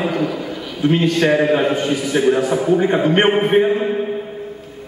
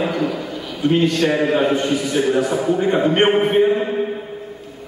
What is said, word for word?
do Ministério da Justiça e Segurança Pública, do meu governo,